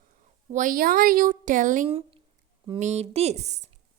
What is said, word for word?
Why are you telling me this?